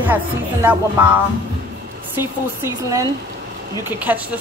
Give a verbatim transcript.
I have seasoned that with my seafood seasoning. You can catch this